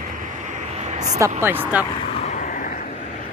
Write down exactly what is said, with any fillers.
step by step.